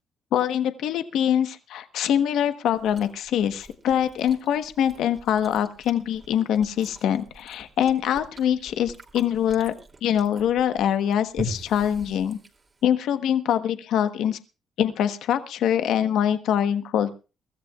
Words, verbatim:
While in the Philippines, similar program exists, but enforcement and follow-up can be inconsistent, and outreach is in rural, you know, rural areas is challenging. Improving public health in- infrastructure and monitoring could